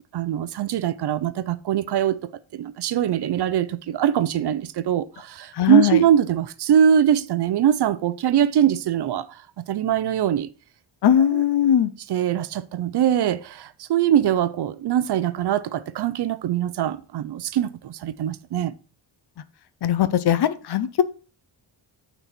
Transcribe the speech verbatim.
あの、さんじゅうだいからまた学校に通うとかって、なんか白い目で見られる時があるかもしれないんですけど、ニュージーラはい。ンドでは普通でしたね。皆さんこうキャリアチェンジするのは当たり前のようにうーん。してらっしゃったので、そういう意味ではこう何歳だからとかって関係なく皆さん、あの、好きなことをされてましたね。あ、なるほど。じゃ、やはり環境